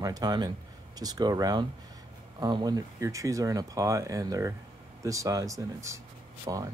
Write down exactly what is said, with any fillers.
my time and just go around. Um, when your trees are in a pot and they're this size, then it's fine.